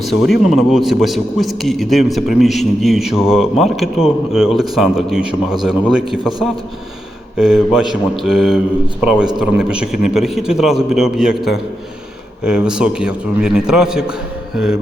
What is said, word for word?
У Рівному на вулиці Басівкутській і дивимося приміщення діючого маркету Олександр, діючого магазину. Великий фасад. Бачимо з правої сторони пішохідний перехід відразу біля об'єкта, високий автомобільний трафік.